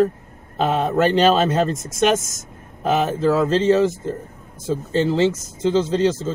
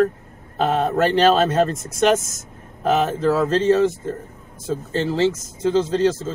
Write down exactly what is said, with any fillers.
Uh, right now, I'm having success. Uh, there are videos, there, so and links to those videos to go